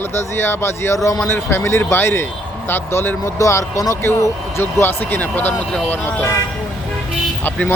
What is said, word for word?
খালেদা জিয়া বা জিয়াউর রহমানের ফ্যামিলির বাইরে তার দলের মধ্যে আর কোনো কেউ যোগ্য আছে কিনা প্রধানমন্ত্রী হওয়ার মতো আপনি